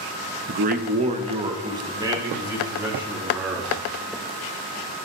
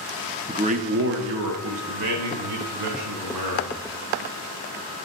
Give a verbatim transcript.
The Great War in Europe was the beginning of the intervention of America.